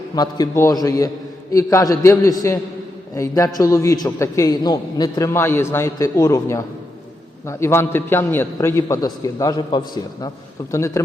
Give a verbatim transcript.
Матки Божої. І каже, дивлюся, йде чоловічок, такий, ну, не тримає, знаєте, уровня. Іван, ти п'ян? Ні, прийди по доске, навіть по всіх. Тобто не тримає.